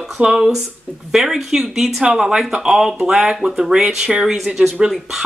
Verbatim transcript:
close. Very cute detail. I like the all black with the red cherries. It just really pops.